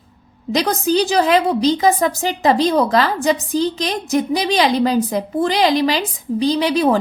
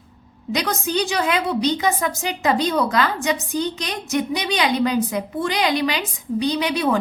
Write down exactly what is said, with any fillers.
देखो C जो है वो B का सबसेट तभी होगा जब C के जितने भी एलिमेंट्स है पूरे एलिमेंट्स B में भी होने